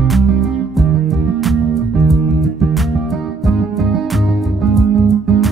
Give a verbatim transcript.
(no speech)